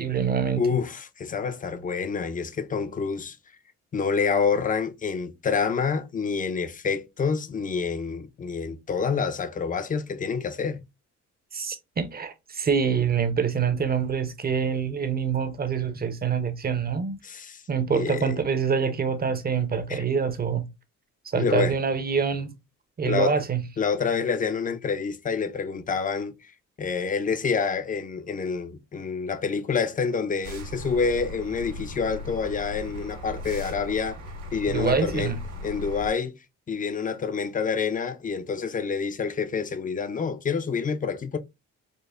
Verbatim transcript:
nuevamente. Uf, esa va a estar buena. Y es que Tom Cruise no le ahorran en trama, ni en efectos, ni en, ni en todas las acrobacias que tienen que hacer. Sí, sí, lo impresionante del hombre es que él, él mismo hace sus escenas de acción, ¿no? No importa cuántas Eh, veces haya que botarse en paracaídas o lo, saltar de un avión, él lo La, ot- hace. la otra vez le hacían una entrevista y le preguntaban, eh, él decía en, en el- en la película esta en donde él se sube en un edificio alto allá en una parte de Arabia y viene una Dubái, sí. tormenta en Dubái y viene una tormenta de arena y entonces él le dice al jefe de seguridad, no, quiero subirme por aquí por